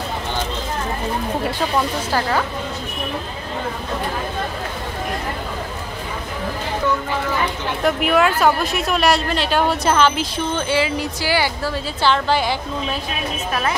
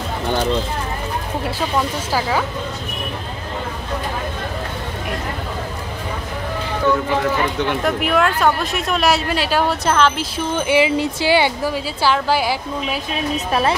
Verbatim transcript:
একশো পঞ্চাশ টাকা। তো ভিউয়ার্স অবশ্যই চলে আসবেন। এটা হচ্ছে হাবিশু এর নিচে একদম, এই যে চার বাই এক নূর ম্যানশনের নিচতলায়।